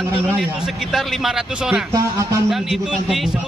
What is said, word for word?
turunnya itu sekitar lima ratus orang. Dan itu di